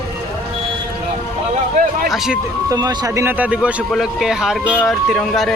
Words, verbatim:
আশিতম স্বাধীনতা দিবস উপলক্ষে হাড়গড় তিরঙ্গার